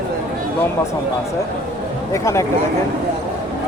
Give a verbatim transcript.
লম্বা সম্পা আছে। এখানে একটা দেখেন